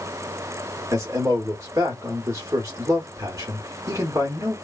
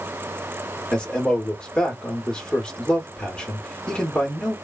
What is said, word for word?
As M O looks back on this first love passion, he can by no